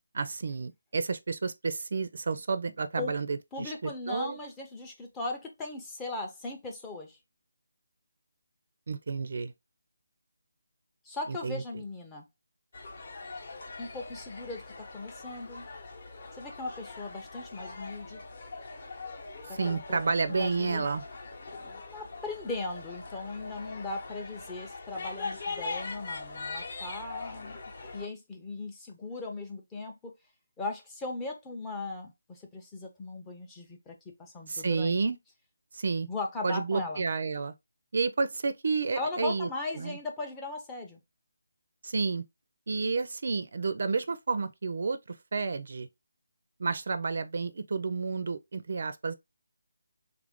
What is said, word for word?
Assim, essas pessoas precis são só den ela O trabalham dentro de público não, escritório? mas dentro de um escritório que tem, sei lá, cem pessoas. Entendi. Só que eu vejo a Entendi. menina um pouco insegura do que tá começando. Você vê que é uma pessoa bastante mais humilde. Com aquela Sim, trabalha oportunidade bem ali ela? aprendendo, então ainda não dá pra dizer se trabalha muito bem ou não. Ela tá e é ins e insegura ao mesmo tempo. Eu acho que se eu meto uma: "Você precisa tomar um banho antes de vir pra aqui e passar um desodorante", Sim, sim, vou pode acabar com ela. bloquear ela. E aí pode ser que Ela não é é volta isso, mais e né. ainda pode virar um assédio. Sim. E assim, do da mesma forma que o outro fede, mas trabalha bem e todo mundo, entre aspas